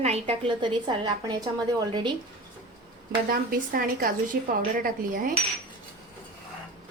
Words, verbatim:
नाही टाकलं तरी चालेल. आपण याच्यामध्ये ऑलरेडी बदाम, पिस्ता आणि काजूची पावडर टाकली आहे.